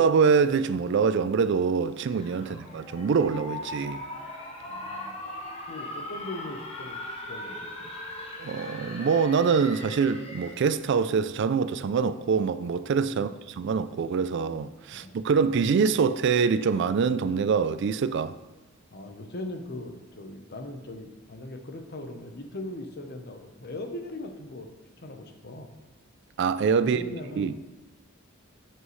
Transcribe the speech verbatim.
해야 될지 몰라가지고 안 그래도 친구 니한테 내가 좀 물어보려고 했지. 어, 뭐 나는 사실 뭐 게스트하우스에서 자는 것도 상관없고 막 모텔에서 자는 것도 상관없고 그래서 뭐 그런 비즈니스 호텔이 좀 많은 동네가 어디 있을까? 아, 요새는 그 저기 나는 저기 만약에 그렇다 그러면 이틀 있어야 된다 그러면 에어비앤비 같은 거 추천하고 싶어. 아, 에어비앤비. 왜냐면